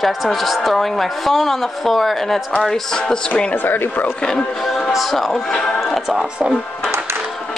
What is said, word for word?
Jackson was just throwing my phone on the floor, and it's already, the screen is already broken. So, that's awesome.